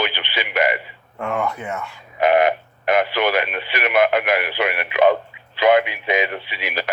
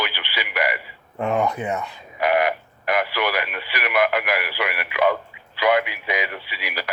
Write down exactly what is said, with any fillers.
Voyage of Sinbad. Oh, yeah. Uh, and I saw that in the cinema, no, sorry, in the driving theatre, sitting in the